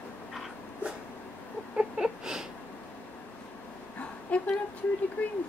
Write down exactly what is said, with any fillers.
It went up two degrees.